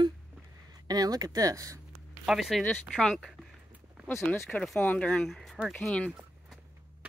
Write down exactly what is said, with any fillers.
And then look at this. Obviously this trunk, listen, this could have fallen during Hurricane